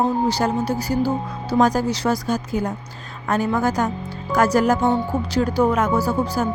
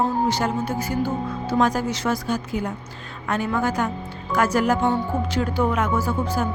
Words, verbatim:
विशाल म्हणतो की सिंधू तू माझा विश्वासघात केला. आणि मग आता काजलला पाहून खूप चिडतो, राघवचा खूप संताप